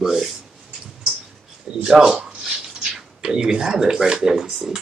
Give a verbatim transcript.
But there you go. There you have it right there, you see.